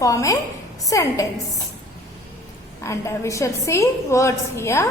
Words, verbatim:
form a sentence. And uh, we shall see words here.